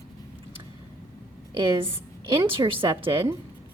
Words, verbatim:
is intercepted